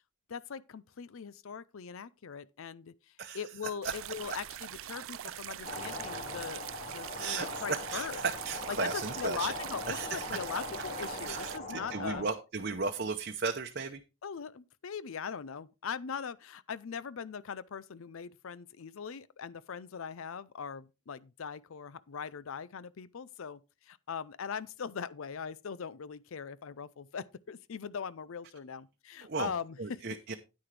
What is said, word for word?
That's, like, completely historically inaccurate, and it will it will actually deter people from understanding the the meaning of Christ's birth. Like, that's Class a intelligent. theological this is a theological issue. This is Did not did we a ruff did we ruffle a few feathers, maybe? Oh, uh, maybe, I don't know. I'm not a I've never been the kind of person who made friends easily, and the friends that I have are, like, die-core h ride or die kind of people, so, um and I'm still that way. I still don't really care if I ruffle feathers, even though I'm a realtor now. Well, Um uh, it it